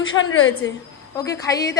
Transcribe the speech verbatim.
tuition রয়েছে, ওকে খাইয়ে